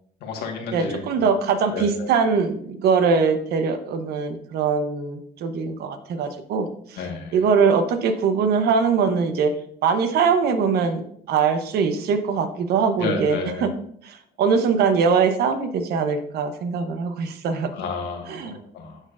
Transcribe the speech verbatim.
경험상이 네. 있는지. 쪼끔 더 가장 네네. 비슷한 거를 데려오는 그런 쪽인 것 같아 가지고 네. 이거를 어떻게 구분을 하는 거는 이제 많이 사용해 보면 알 수 있을 것 같기도 하고 이게 네네. '어느 순간 얘와의 싸움이 되지 않을까.' 생각을 하고 있어요. 아 그렇구나.